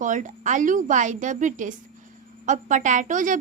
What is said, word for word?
called aloo by the British, और potato जब